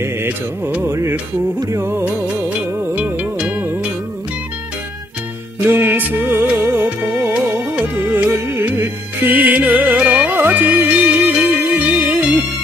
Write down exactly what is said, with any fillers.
계절 후려 능수포들 휘늘어진